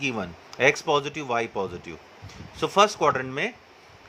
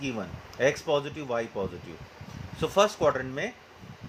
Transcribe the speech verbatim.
given x positive y positive. So first quadrant में